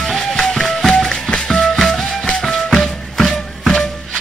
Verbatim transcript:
(no speech)